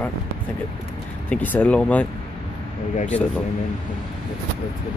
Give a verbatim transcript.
Right, I think it, I think you said it all, mate. There we go, get it zoom in.